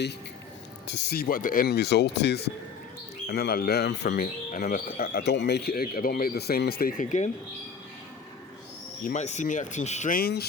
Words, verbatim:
to see what the end result is, and then I learn from it, and then I, I don't make it. I don't make the same mistake again. You might see me acting strange.